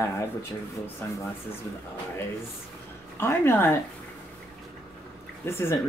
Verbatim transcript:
bag, which are little sunglasses with eyes. I'm not, this isn't